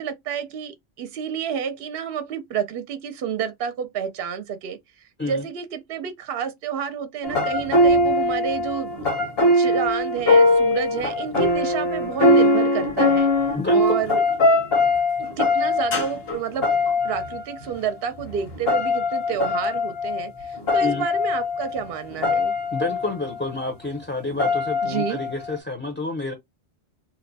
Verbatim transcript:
लगता है कि इसीलिए है कि ना हम अपनी प्रकृति की सुंदरता को पहचान सके। जैसे हुँ। कि कितने भी खास त्योहार होते हैं ना, कहीं न कहीं वो हमारे जो चाँद है, सूरज है, इनकी दिशा पे बहुत निर्भर करता है। बिल्कुल। और कितना ज़्यादा वो प्र मतलब प्राकृतिक सुंदरता को देखते हुए भी कितने त्योहार होते हैं। तो इस हुँ। बारे में आपका क्या मानना है? बिल्कुल, बिल्कुल, मैं आपकी इन सारी बातों से पूर्ण जी। तरीके से सहमत हूँ। मेरा